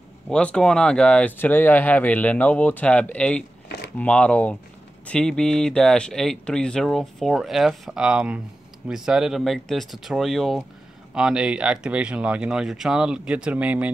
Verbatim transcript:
What's going on, guys? Today I have a Lenovo Tab eight model T B eight three zero four F. Um, we decided to make this tutorial on a activation lock. You know, you're trying to get to the main menu.